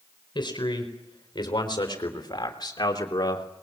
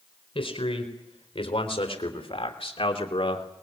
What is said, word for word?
History is one such group of facts. Algebra